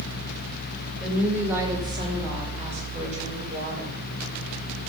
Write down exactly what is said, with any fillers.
The newly lighted sun god asked for a drink of water.